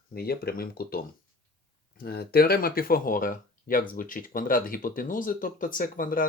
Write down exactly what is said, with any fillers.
не є прямим кутом. Теорема Піфагора. Як звучить? Квадрат гіпотенузи, тобто це квадрат.